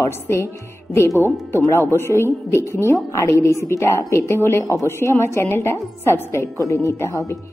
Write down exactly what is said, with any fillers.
শর্টসে দেব, তোমরা অবশ্যই দেখে নিও। আর এই রেসিপিটা পেতে হলে অবশ্যই আমার চ্যানেলটা সাবস্ক্রাইব করে নিতে হবে।